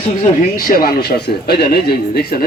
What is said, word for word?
কিছু কিছু হিংসে মানুষ আছে, ওই যে দেখছেন